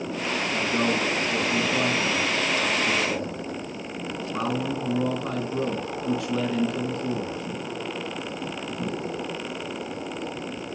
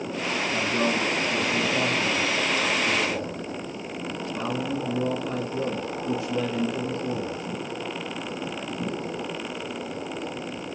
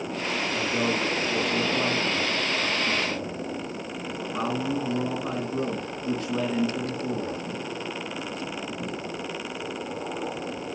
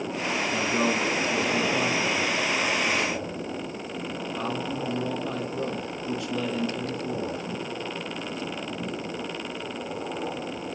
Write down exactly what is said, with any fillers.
which led into the floor.